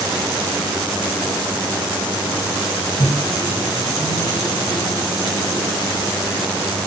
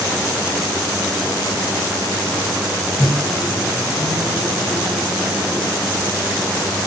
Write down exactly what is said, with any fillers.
(no speech)